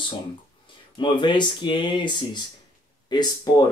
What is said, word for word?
uma vez que esses esporos